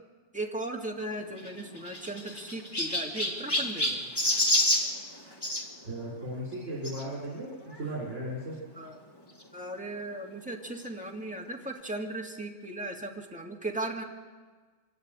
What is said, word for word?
एक और जगह है जो मैंने सुना, चंद्रशील टीला, ये उत्तराखंड में है। कौन सी है दोबारा सुना है? अरे मुझे अच्छे से नाम नहीं याद है, पर चंद्रशील टीला ऐसा कुछ नाम है। केदारनाथ